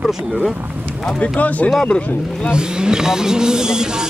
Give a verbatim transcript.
Brosynę, no? Because... Olá, Brosynę.